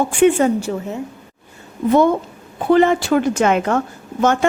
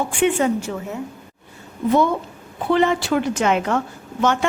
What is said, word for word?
oxygen जो है वो खुला छूट जाएगा, वातावरण